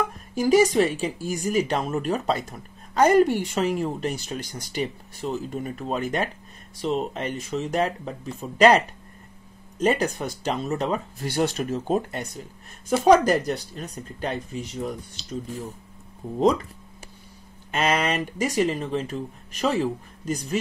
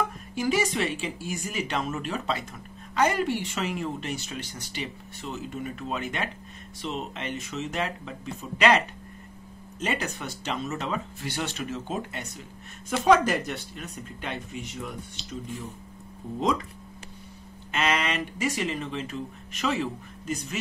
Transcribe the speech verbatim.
In this way, you can easily download your Python. I will be showing you the installation step, so you don't need to worry that. So I will show you that, but before that, let us first download our Visual Studio Code as well. So for that, just you know simply type Visual Studio Code, and this will you know going to show you this